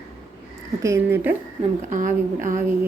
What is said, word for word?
okay, എന്നിട്ട് നമുക്ക് ആവി ആവി